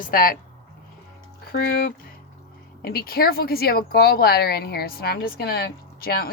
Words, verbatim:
that croup. And be careful because you have a gallbladder in here. So I'm just going to gently